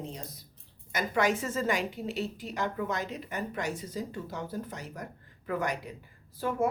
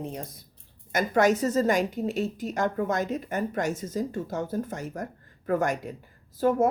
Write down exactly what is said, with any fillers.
years. And prices in nineteen eighty are provided and prices in two thousand five are provided. So what